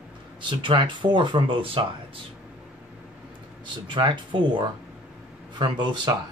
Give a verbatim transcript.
Subtract four from both sides. Subtract four from both sides.